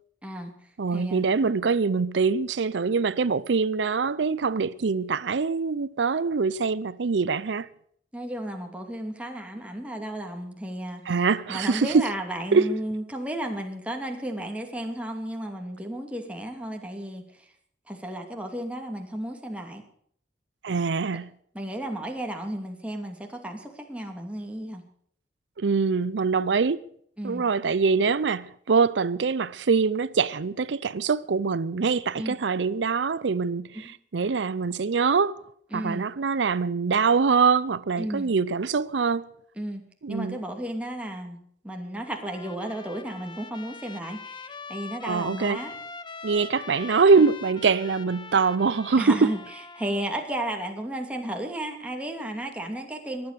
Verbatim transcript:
À, Ờ, thì, thì à để mình có gì mình tìm xem thử, nhưng mà cái bộ phim đó cái thông điệp truyền tải tới người xem là cái gì bạn ha? Nói chung là một bộ phim khá là ám ảnh và đau lòng, thì, à, Hả? mình hổng biết là bạn không biết là mình có nên khuyên bạn để xem không? Nhưng mà mình chỉ muốn chia sẻ thôi, tại vì thật sự là cái bộ phim đó là mình không muốn xem lại. À. Mình nghĩ là mỗi giai đoạn thì mình xem mình sẽ có cảm xúc khác nhau, bạn có nghĩ vậy hông? Ừm, mình đồng ý. Đúng Ừm. rồi, tại vì nếu mà vô tình cái mạch phim nó chạm tới cái cảm xúc của mình ngay tại cái Ừm. thời điểm đó thì mình Ừm. nghĩ là mình sẽ nhớ, hoặc là Ừm. nó nó làm mình đau hơn, hoặc là có Ừm. nhiều cảm xúc hơn. Ừm, nhưng mà Ừm. cái bộ phim đó là mình nói thật là dù ở độ tuổi nào mình cũng không muốn xem lại, tại vì nó đau Ờ, ô lòng kê. quá. Nghe cách bạn nói m bạn càng làm mình tò mò. Thì ít ra là bạn cũng nên xem thử ha, ai biết là nó chạm đến trái tim của